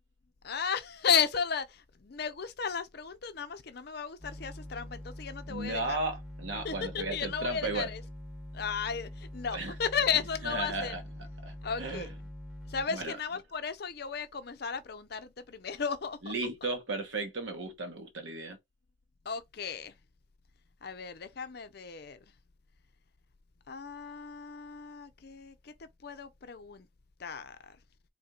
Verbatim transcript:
Ah, eso la... Me gustan las preguntas, nada más que no me va a gustar si haces trampa, entonces ya no te voy a dejar. No, no, bueno, te voy a hacer no trampa voy a igual. Eso. Ay, no, eso no va a ser. Ok. ¿Sabes bueno, que nada más por eso yo voy a comenzar a preguntarte primero? Listo, perfecto, me gusta, me gusta la idea. Ok. A ver, déjame ver. Ah, ¿qué, qué te puedo preguntar?